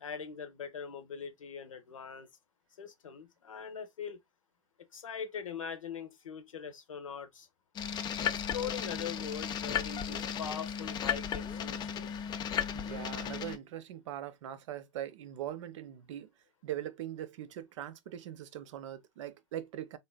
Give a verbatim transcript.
adding their better mobility and advanced systems. And I feel excited imagining future astronauts exploring other worlds wearing these powerful high-tech suits. Yeah, another interesting part of NASA is the involvement in de- developing the future transportation systems on Earth, like electric